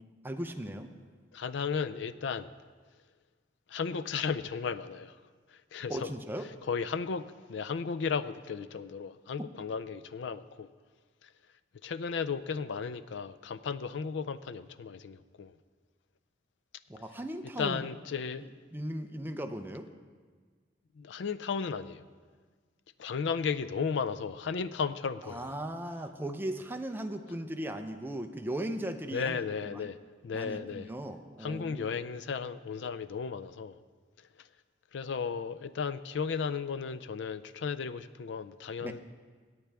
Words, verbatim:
알고 싶네요. 다낭은 일단 한국 사람이 정말 많아요. 어, 그래서 진짜요? 거의 한국, 네, 한국이라고 느껴질 정도로 한국 관광객이 정말 많고, 최근에도 계속 많으니까 간판도 한국어 간판이 엄청 많이 생겼고, 와, 한인타운 일단 제 있는, 있는가 보네요. 한인타운은 아니에요. 관광객이 너무 많아서 한인타운처럼 보여요. 아, 거기에 사는 한국 분들이 아니고 그 여행자들이 한국에 많, 네네네. 네네. 많군요. 한국 어, 여행 사람, 온 사람이 너무 많아서. 그래서 일단 기억에 나는 거는 저는 추천해드리고 싶은 건 뭐 당연, 네.